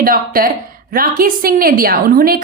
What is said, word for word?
Doctor Rakesh Singh ने दिया। उन्होंने